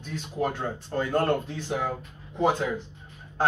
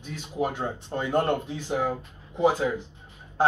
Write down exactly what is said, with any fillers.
these quadrants or in all of these uh, quarters.